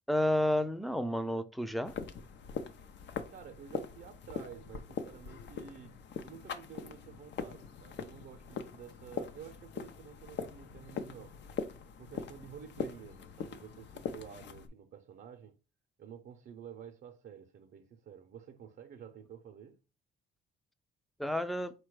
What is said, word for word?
Ah, não, mano, tu já? Cara, eu já fui atrás, mas sinceramente eu nunca me deu muita vontade, cara. Eu não gosto muito dessa. Eu acho que é por isso também que eu não sou muito M M O, não. Por questão de roleplay mesmo, sabe? Você se doar meio que no personagem, eu não consigo levar isso a sério, sendo bem sincero. Você consegue? Já tentou fazer isso? Cara,